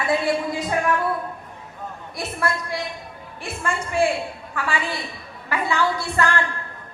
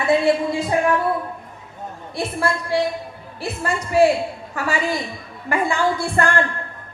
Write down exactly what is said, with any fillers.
आदरणीय गुंजेश्वर बाबू, इस मंच पे इस मंच पे हमारी महिलाओं की शान